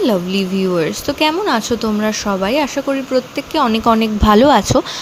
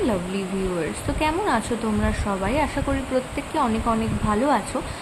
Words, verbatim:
Lovely viewers, তো কেমন আছো তোমরা সবাই? আশা করি প্রত্যেককে অনেক অনেক ভালো আছো।